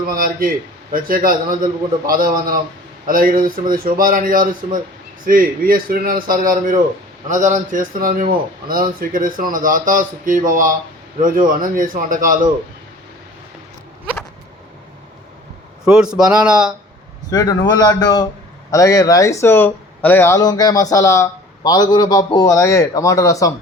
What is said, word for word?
గారికి ప్రత్యేక ధన్యవాదాలు తెలుపుకుంటూ పాదవందనం. అలాగే ఈరోజు శ్రీమతి శోభారాణి గారు, శ్రీ విఎస్ సూర్యనారాయణ సార్ గారు మీరు అన్నదానం చేస్తున్నారు, మేము అన్నదానం స్వీకరిస్తున్నాం. దాత సుఖీ భవ. ఈరోజు అన్నం చేసిన వంటకాలు ఫ్రూట్స్, బనానా, స్వీట్ నువ్వుల లడ్డు, అలాగే రైసు, అలాగే ఆలు వంకాయ మసాలా, పాలకూర పప్పు, అలాగే టమాటో రసం.